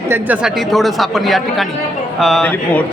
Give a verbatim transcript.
त्यांच्यासाठी थोडंसं आपण या ठिकाणी